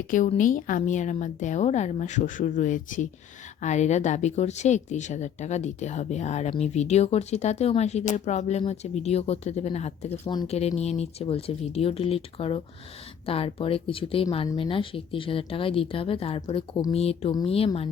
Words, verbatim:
কেউ নেই, আমি আর আমার দেওর আর আমার শ্বশুর রয়েছি। আর এরা দাবি করছে একত্রিশ হাজার টাকা দিতে হবে। আর আমি ভিডিও করছি, তাতেও মাসিদের প্রবলেম হচ্ছে, ভিডিও করতে দেবে না, হাত থেকে ফোন কেড়ে নিয়ে নিচ্ছে, বলছে ভিডিও ডিলিট করো। তারপরে কিছুতেই মানবে না, সে একত্রিশ হাজার টাকায় দিতে হবে। তারপরে কমিয়ে টমিয়ে মান